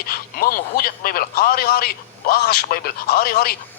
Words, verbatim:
menghujat Bible, hari-hari bahas Bible, hari-hari